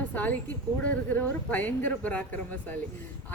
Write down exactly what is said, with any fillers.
சாலிக்கு கூட இருக்கிறவர் பயங்கர பராக்கிரமசாலி.